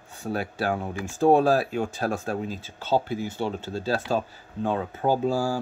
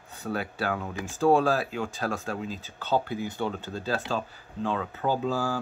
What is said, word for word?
select download installer. It will tell us that we need to copy the installer to the desktop. Not a problem.